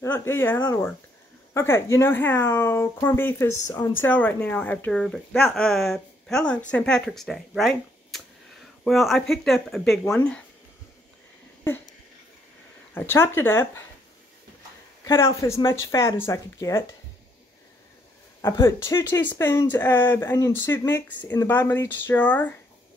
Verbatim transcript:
Yeah, that'll work. Okay, you know how corned beef is on sale right now after, uh, hello, Saint Patrick's Day, right? Well, I picked up a big one. I chopped it up, cut off as much fat as I could get. I put two teaspoons of onion soup mix in the bottom of each jar.